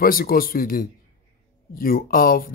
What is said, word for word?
Press equals to again. You have